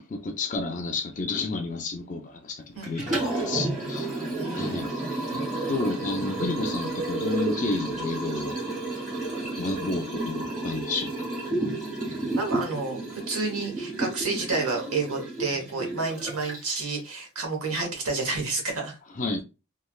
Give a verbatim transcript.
こっちから話しかける時もありますし、向こうから話しかけてくれる時もありますし、どうあのクリコさんは結構どういう経緯の英語を学ぼうと思ったんでしょうか。まあまあ、あの普通に学生時代は英語ってこう毎日毎日科目に入ってきたじゃないですか。はい。